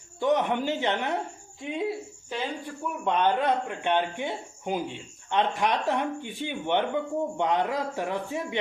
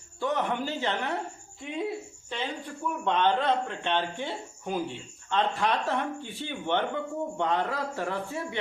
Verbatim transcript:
तो हमने जाना कि टेंस कुल बारह प्रकार के होंगे, अर्थात हम किसी वर्ब को बारह तरह से